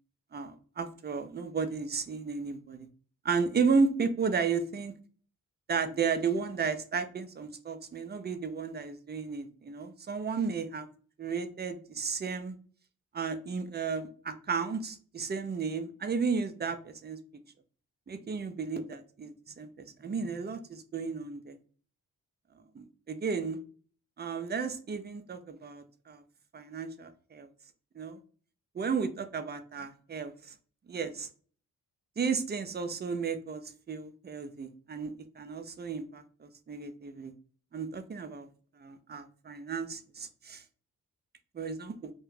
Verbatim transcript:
Uh, after all, nobody is seeing anybody. And even people that you think that they are the one that is typing some stuffs may not be the one that is doing it. You know, someone may have created the same uh, in, um, account, the same name, and even use that person's picture, making you believe that it's the same person. I mean, a lot is going on there. Um, again, um, let's even talk about uh, financial health. You know, when we talk about our health, yes, these things also make us feel healthy and it can also impact us negatively. I'm talking about uh, our finances. For example,